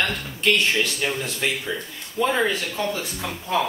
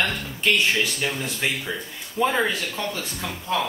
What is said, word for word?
and gaseous, known as vapor. Water is a complex compound